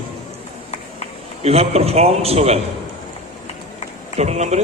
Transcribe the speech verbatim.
You have performed so well. Total number is